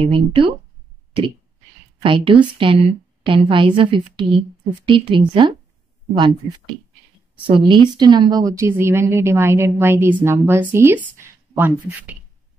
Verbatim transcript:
five into three. five twos ten, ten fives are fifty, fifty threes are one hundred fifty. So least number which is evenly divided by these numbers is one hundred fifty.